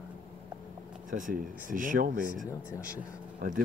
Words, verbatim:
Ça, c'est chiant, mais... C'est bien, t'es un chef. Un